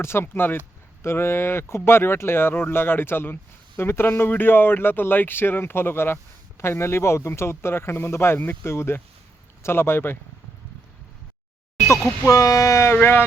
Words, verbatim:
संपणार आहेत. तर खूप भारी वाटलं या रोडला गाडी चालवून. तर मित्रांनो, व्हिडिओ आवडला तर लाईक शेअर आणि फॉलो करा. फायनली भाऊ तुमचा उत्तराखंडमध्ये बाहेर निघतोय उद्या. चला बाय बाय. तो खूप वेळा